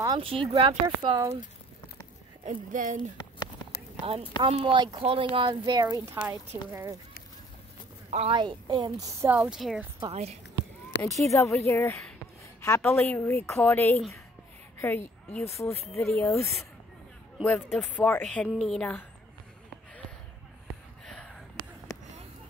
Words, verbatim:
Mom, she grabbed her phone, and then I'm, I'm like holding on very tight to her. I am so terrified. And she's over here happily recording her useless videos with the fart head Nina.